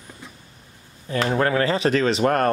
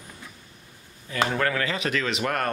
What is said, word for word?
And what I'm going to have to do as well